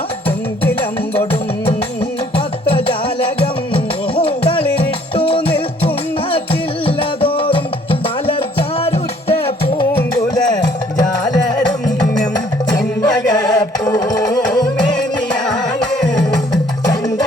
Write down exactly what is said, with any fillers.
എങ്കിലമ്പടും പത്രജാലകം തളിരിട്ടു നിൽക്കുന്ന ചില്ലതോറും മലർച്ചാരുറ്റ പൂങ്കുല ജാലരമ്യം ചെമ്പകപ്പൂ